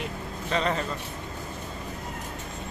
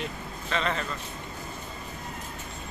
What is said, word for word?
tata এখন